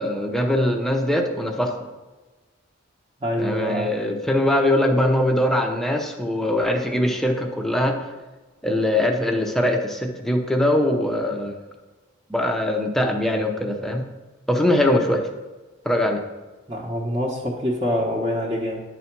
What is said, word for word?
جاب الناس ديت ونفخهم. ايوه. يعني الفيلم بقى بيقول لك بقى ان هو بيدور على الناس و- وعرف يجيب الشركة كلها اللي عرف اللي سرقت الست دي وكده، وبقى انتقم يعني وكده، فاهم؟ هو فيلم حلو مش وحش، اتفرج عليه. لا هو من وصف خليفة باين عليه جامد.